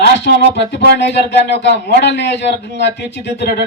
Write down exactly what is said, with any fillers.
రాష్ట్రంలో ప్రతిపాడు నియోజకవర్గాన్ని ఒక మోడల్ నియోజకవర్గంగా తీర్చిదిద్దినటువంటి